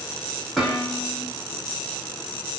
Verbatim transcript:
(no speech)